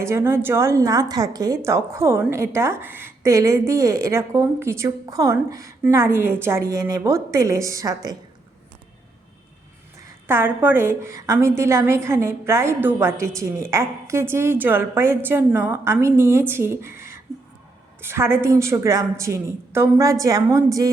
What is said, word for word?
যেন জল না থাকে তখন এটা তেলে দিয়ে এরকম কিছুক্ষণ নাড়িয়ে চাড়িয়ে নেব তেলের সাথে। তারপরে আমি দিলাম এখানে প্রায় দু বাটি চিনি। এক কেজি জলপাইয়ের জন্য আমি নিয়েছি সাড়ে তিনশো গ্রাম চিনি। তোমরা যেমন যে